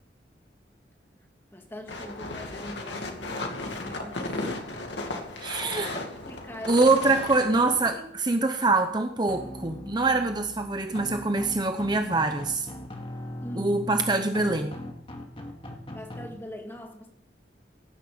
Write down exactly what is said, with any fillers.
Outra coisa, nossa, sinto falta um pouco. Não era meu doce favorito, mas se eu comesse um, eu comia vários. O pastel de Belém. Pastel de Belém. Nossa,